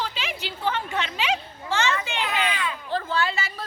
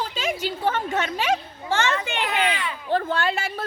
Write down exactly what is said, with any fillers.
होते हैं जिनको हम घर में पालते हैं और वाइल्ड एनिमल